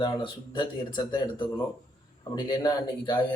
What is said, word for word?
அதான சுத்த தீர்த்தத்தை எடுத்துக்கணும். அப்படி இல்லைன்னா அன்றைக்கி காவேரி